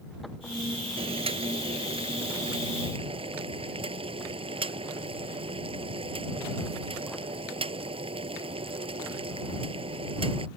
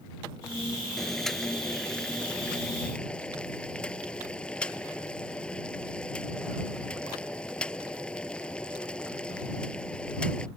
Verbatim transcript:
(no speech)